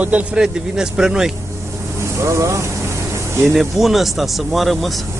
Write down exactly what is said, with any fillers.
Uite-l, Freddy, vine spre noi. Da, da. E nebun ăsta, să moară măsa.